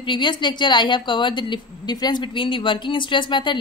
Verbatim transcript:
previous lecture I have covered the difference between the working stress method,